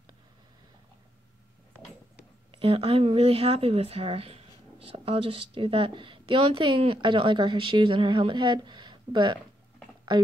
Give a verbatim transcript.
And I'm really happy with her. So I'll just do that. The only thing I don't like are her shoes and her helmet head, but